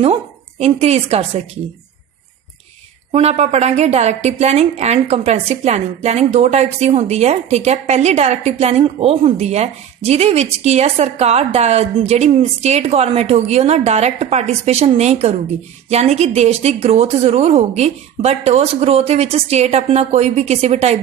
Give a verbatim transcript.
ਨੂੰ ਇਨਕਰੀਜ਼ ਕਰ ਸਕੀਏ। ਹੁਣ ਆਪਾਂ ਪੜਾਂਗੇ ਡਾਇਰੈक्टिव ਪਲੈਨਿੰਗ ਐਂਡ ਕੰਪ੍ਰੈਂਸਿਵ ਪਲੈਨਿੰਗ। ਪਲੈਨਿੰਗ ਦੋ ਟਾਈਪਸ ਦੀ ਹੁੰਦੀ ਹੈ, ਠੀਕ ਹੈ। ਪਹਿਲੀ ਡਾਇਰੈक्टिव ਪਲੈਨਿੰਗ ਉਹ ਹੁੰਦੀ ਹੈ ਜਿਹਦੇ ਵਿੱਚ ਕੀ ਹੈ, ਸਰਕਾਰ ਜਿਹੜੀ ਸਟੇਟ ਗਵਰਨਮੈਂਟ ਹੋਗੀ ਉਹਨਾਂ ਡਾਇਰੈਕਟ ਪਾਰਟਿਸਿਪੇਸ਼ਨ ਨਹੀਂ ਕਰੂਗੀ, ਯਾਨੀ ਕਿ ਦੇਸ਼ ਦੀ ਗਰੋਥ ਜ਼ਰੂਰ ਹੋਊਗੀ ਬਟ ਉਸ ਗਰੋਥ ਦੇ ਵਿੱਚ ਸਟੇਟ ਆਪਣਾ ਕੋਈ ਵੀ ਕਿਸੇ ਵੀ ਟਾਈਪ